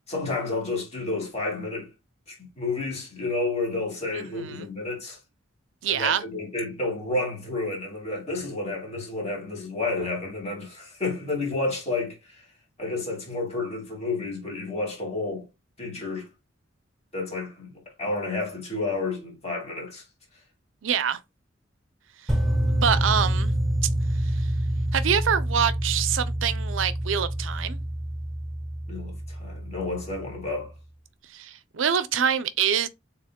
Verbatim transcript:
sometimes I'll just do those five minute movies, you know, where they'll say movies in Mm-hmm. minutes, and then Yeah. they, they, they'll run through it, and they'll be like, "This is what happened. This is what happened. This is why it happened," and then then you've watched like, I guess that's more pertinent for movies, but you've watched a whole feature that's like an hour and a half to two hours and five minutes. Yeah. But um have you ever watched something like Wheel of Time? Wheel of Time. No, what's that one about? Wheel of Time is